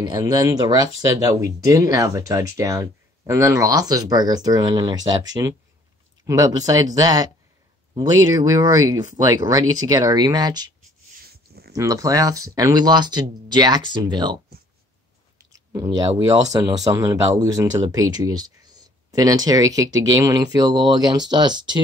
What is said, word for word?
And then the ref said that we didn't have a touchdown. And then Roethlisberger threw an interception. But besides that, later we were, like, ready to get our rematch in the playoffs, and we lost to Jacksonville. And yeah, we also know something about losing to the Patriots. Vinatieri kicked a game-winning field goal against us, too.